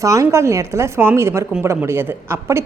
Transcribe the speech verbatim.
சாயங்கால நேரத்தில் சுவாமி இது மாதிரி கும்பிட முடியாது. அப்படி